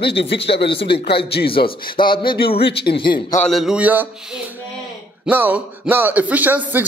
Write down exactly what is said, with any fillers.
the victory that we received in Christ Jesus, that have made you rich in him. Hallelujah. Amen. Now, now Ephesians six